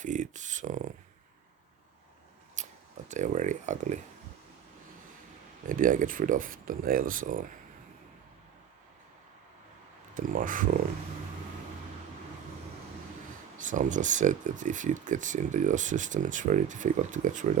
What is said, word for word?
feet, so but they are very ugly. Maybe I get rid of the nails or the mushroom. Some just said that if it gets into your system, it's very difficult to get rid of.